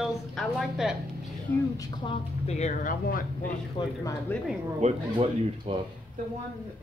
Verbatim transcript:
I like that huge clock there. I want one for my living room. What what huge clock? The one